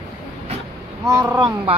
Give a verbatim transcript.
Ngorong, Pak.